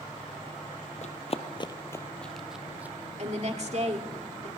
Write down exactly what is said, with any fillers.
And the next day,